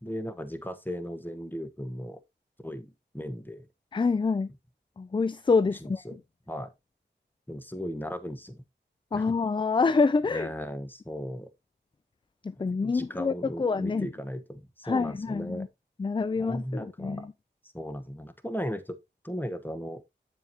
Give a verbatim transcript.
で、なんか自家製の全粒粉の太い麺で、はいはい。美味しそうですね。はい。でもすごい並ぶんですよ。ああ。ええ、そう。やっぱり人気のとこはね。見ていかないと。そうなんですよね。並びますよね。なんか、そうなんですよ。なんか都内の人、都内だとあの、